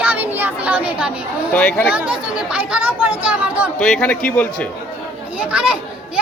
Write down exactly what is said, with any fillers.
আমি নিয়ে আসলাম এখানে। তো এখানে সঙ্গে সঙ্গে পায়খানাও পড়েছে আমার ধর। তো এখানে কি বলছে? এখানে